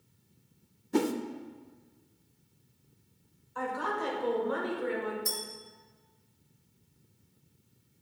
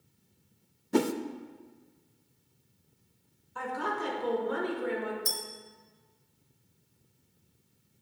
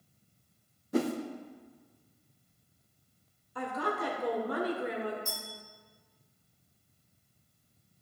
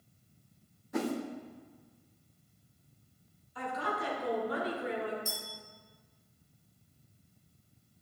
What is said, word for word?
I've got that gold money, Grandma.